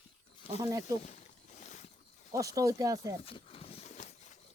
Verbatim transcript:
ওখানে একটু কষ্ট হইতে আছে আর কি।